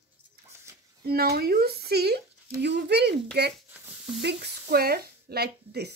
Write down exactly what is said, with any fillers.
Now you see, you will get big square like this.